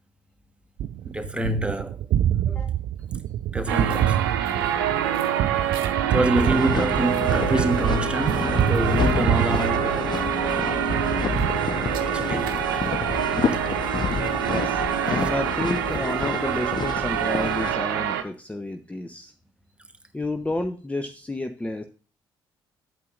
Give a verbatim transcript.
different uh, different it was a little bit of confusing to understand. So we need to know how to speak. I think one of the best things about this Olympics it is you don't just see a player